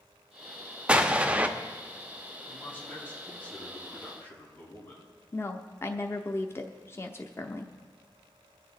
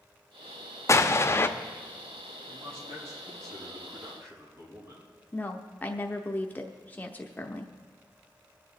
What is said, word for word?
You must next consider the production of the woman. No, I never believed it, she answered firmly.